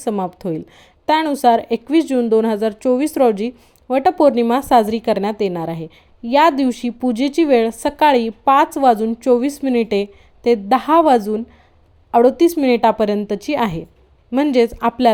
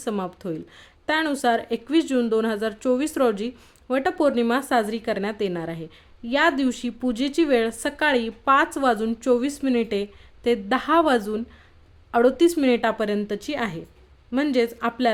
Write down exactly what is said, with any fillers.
समाप्त होईल। त्यानुसार एकवीस जून दोन हजार चोवीस रोजी वटपौर्णिमा साजरी करण्यात येणार आहे। या दिवशी पूजेची वेळ सकाळी पाच वाजून चोवीस मिनिटे ते दहा वाजून अडतीस मिनिटापर्यंतची आहे। म्हणजेच आपल्याला